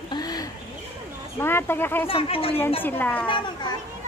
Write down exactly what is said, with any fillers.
Mga taga Quezon po yan sila.